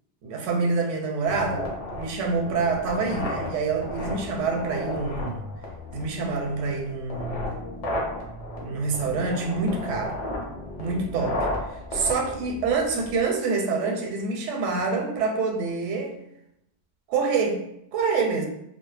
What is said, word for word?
a família da minha namorada me chamou pra... Tava aí, né? E aí eles me chamaram pra ir num... Eles me chamaram pra ir num... num restaurante muito caro. Muito top. Só que antes, só que antes do restaurante, eles me chamaram pra poder correr. Correr mesmo.